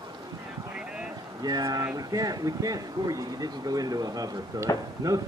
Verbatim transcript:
Yeah, we can't we can't score you. You didn't go into a hover, so that's no.